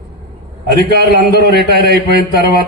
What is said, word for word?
అధికారులు అందరూ రిటైర్ అయిపోయిన తర్వాత